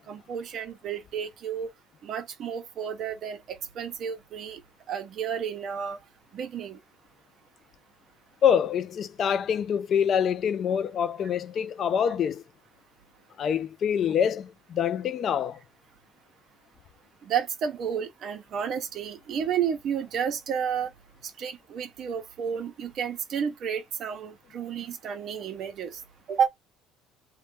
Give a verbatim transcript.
composition will take you much more further than expensive pre uh, gear in a beginning. Oh, it's starting to feel a little more optimistic about this. I feel less daunting now. That's the goal, and honesty, even if you just uh, stick with your phone, you can still create some truly stunning images.